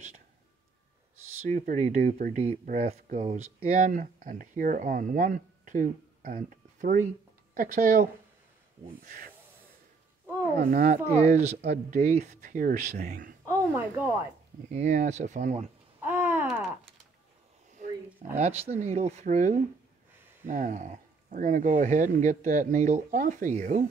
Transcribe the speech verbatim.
super duper deep breath goes in, and here on one, two, and three, exhale, whoosh. Oh, and that fuck. is a Daith piercing. Oh my god. Yeah, it's a fun one. Ah. That's the needle through. Now, we're going to go ahead and get that needle off of you.